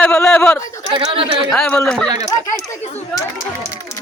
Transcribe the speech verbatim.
বলে এবার বলে